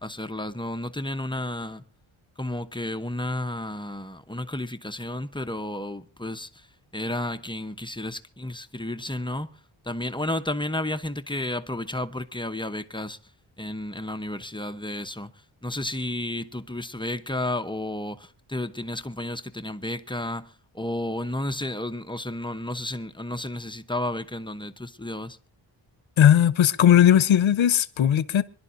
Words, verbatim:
hacerlas. No, no tenían una, como que una, una calificación, pero pues era quien quisiera es- inscribirse, ¿no? También, bueno, también había gente que aprovechaba porque había becas en, en la universidad de eso. No sé si tú tuviste beca o te, tenías compañeros que tenían beca o no sé, o, o sea, no, no se, no se necesitaba beca en donde tú estudiabas. Ah, pues como la universidad es pública,